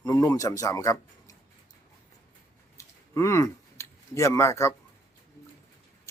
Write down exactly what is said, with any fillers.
นุ่มๆฉ่ำๆครับอืมเยี่ยมมากครับ